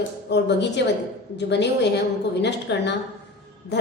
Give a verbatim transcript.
और बगीचे जो बने हुए हैं उनको विनष्ट करना